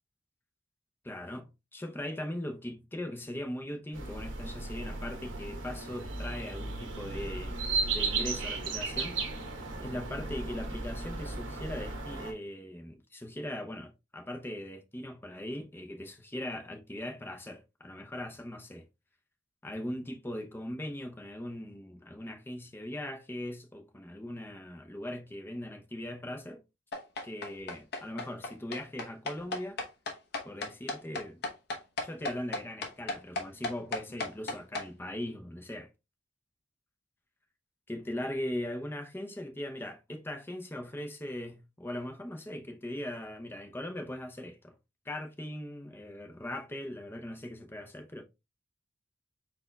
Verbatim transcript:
Claro, yo por ahí también lo que creo que sería muy útil, que bueno, esta ya sería una parte que de paso trae algún tipo de, de ingreso a la aplicación, es la parte de que la aplicación te sugiera, desti- eh, te sugiera, bueno, aparte de destinos por ahí, eh, que te sugiera actividades para hacer. A lo mejor hacer, no sé, algún tipo de convenio con algún, alguna agencia de viajes o con algunos lugares que vendan actividades para hacer, que a lo mejor si tu viaje es a Colombia, por decirte, yo estoy hablando de gran escala, pero como decís vos, puede ser incluso acá en el país o donde sea. Que te largue alguna agencia que te diga, mira, esta agencia ofrece, o a lo mejor no sé, que te diga, mira, en Colombia puedes hacer esto. Karting, eh, rappel, la verdad que no sé qué se puede hacer, pero